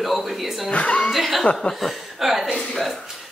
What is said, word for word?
awkward here, so I'm going to put them down. Alright, thanks you guys.